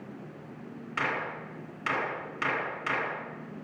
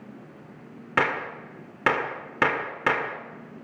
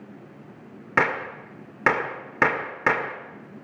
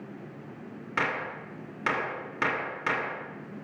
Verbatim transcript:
(no speech)